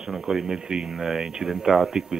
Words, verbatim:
Sono ancora i mezzi in, incidentati, quindi